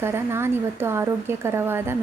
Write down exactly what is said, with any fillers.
ನಾನಿವತ್ತು ಆರೋಗ್ಯಕರವಾದ